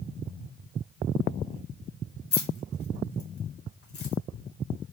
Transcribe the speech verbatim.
(no speech)